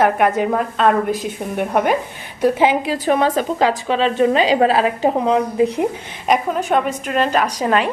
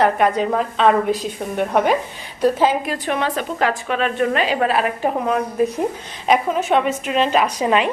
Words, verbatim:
তার কাজের মান আরও বেশি সুন্দর হবে। তো থ্যাংক ইউ সো মাচ আপু কাজ করার জন্য। এবার আরেকটা হোমওয়ার্ক দেখি। এখনও সব স্টুডেন্ট আসে নাই।